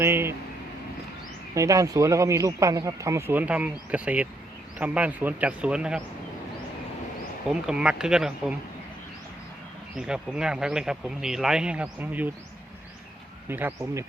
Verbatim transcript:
ในในด้านสวนแล้วก็มีรูปปั้นนะครับทำสวนทำเกษตรทำบ้านสวนจัดสวนนะครับผมกับมักคือกันครับผมนี่ครับผมงามครับเลยครับผมนี่ไลฟ์ให้ครับผมอยู่นี่ครับผมนี่